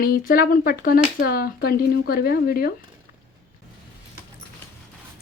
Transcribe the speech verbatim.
आणि चला आपण पटकनच कंटिन्यू करूया व्हिडिओ.